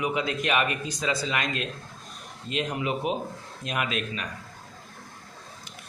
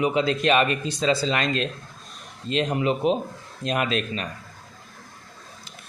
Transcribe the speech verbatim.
लोग का देखिए आगे किस तरह से लाएंगे ये हम लोग को यहाँ देखना है।